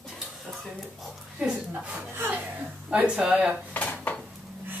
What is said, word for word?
That's good. There's nothing in there. I tell ya.